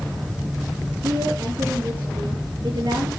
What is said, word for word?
Here entering this room, the glass